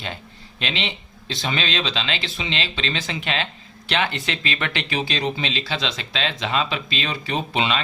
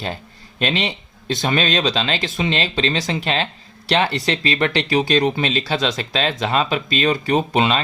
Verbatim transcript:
है। यानी इस हमें यह बताना है कि शून्य एक परिमेय संख्या है, क्या इसे p बटे q के रूप में लिखा जा सकता है, जहाँ पर p और q पूर्णांक